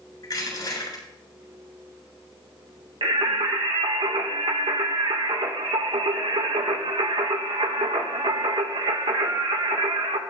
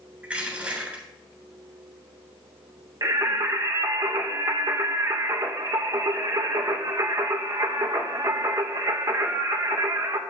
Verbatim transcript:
(no speech)